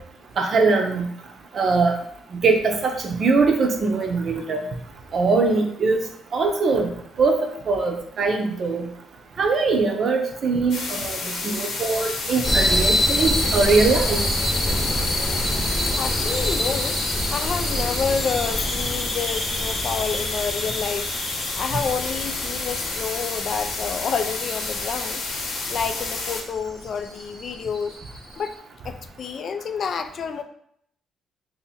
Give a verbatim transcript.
Ahalam uh, get a, such beautiful snow in winter. Oli is also perfect for skiing though. Have you ever seen uh, the snowfall in a real place or real life? Actually, no. I have never uh, seen the snowfall in uh, real life. I have only seen the snow that's uh, already on the ground, like in the photos or the videos. But experiencing the actual